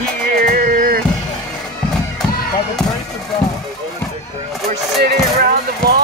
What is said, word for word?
here. We're sitting around the wall.